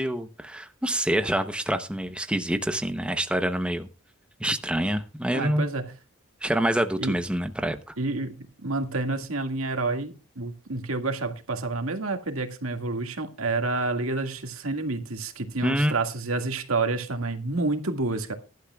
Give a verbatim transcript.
Eu não sei, achava os traços meio esquisitos, assim, né? A história era meio estranha, mas eu Aí, não. pois é. Acho que era mais adulto E, mesmo, né, pra época. e mantendo assim a linha herói, o o que eu gostava que passava na mesma época de X-Men Evolution era a Liga da Justiça Sem Limites, que tinha os Hum, traços e as histórias também muito boas, cara.